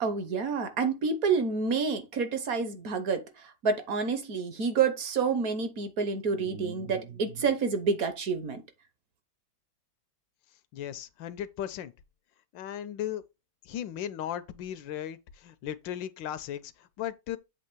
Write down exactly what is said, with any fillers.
Oh, yeah, and people may criticize Bhagat, but honestly, he got so many people into reading that itself is a big achievement. Yes, one hundred percent. And uh, he may not be right literally classics, but uh,